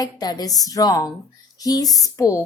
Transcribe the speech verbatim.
That is wrong. He spoke